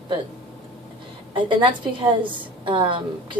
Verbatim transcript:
but and that's because um,